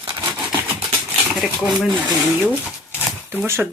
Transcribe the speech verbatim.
рекомендую, тому що